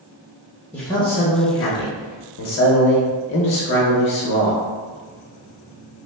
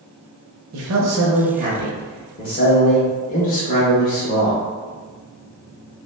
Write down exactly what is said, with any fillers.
He felt suddenly happy, and suddenly indescribably small.